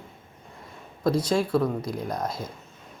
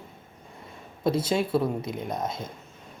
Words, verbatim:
परिचय करून दिलेला आहे.